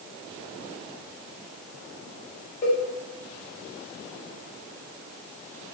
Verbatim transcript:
(no speech)